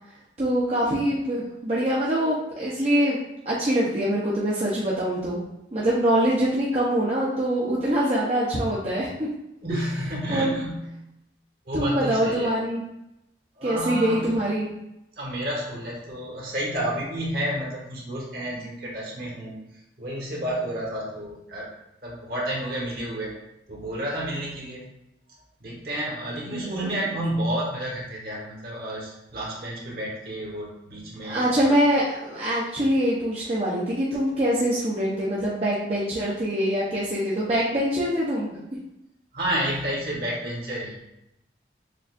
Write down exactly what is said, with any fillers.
तो काफ़ी ब बढ़िया मतलब वो इसलिए अच्छी लगती है मेरे को तो मैं सच बताऊँ तो। मतलब नॉलेज जितनी कम हो ना तो उतना ज़्यादा अच्छा होता है। और वो तुम बात तो बताओ सही है। तुम्हारी कैसी गई आ, तुम्हारी? हाँ, मेरा स्कूल लाइफ तो सही था, अभी भी है, मतलब कुछ दोस्त हैं जिनके टच में हूँ। वही उससे बात हो रहा था, तो यार तब बहुत टाइम हो गया मिले हुए, तो बोल रहा था मिलने के लिए। देखते हैं। अ, लेकिन स्कूल में यार हम बहुत मजा करते थे यार, मतलब लास्ट बेंच पे बैठ के वो बीच में अच्छा, अ, मैं एक्चुअली यही पूछने वाली थी कि तुम कैसे स्टूडेंट थे, मतलब बैक बेंचर थे या कैसे थे? तो बैक बेंचर थे तुम? हाँ, एक टाइप से बैक बेंचर ही।